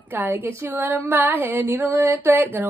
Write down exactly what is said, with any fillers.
Gotta get you out of my head, even when it's threat, gonna